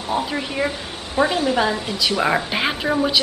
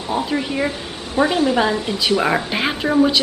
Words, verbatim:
all through here. We're gonna move on into our bathroom, which